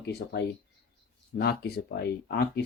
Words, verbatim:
की सफाई, नाक की सफाई, आँख की